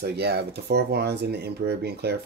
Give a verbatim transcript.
So yeah, with the Four of Wands and the Emperor being clarified,